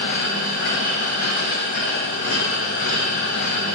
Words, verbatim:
(no speech)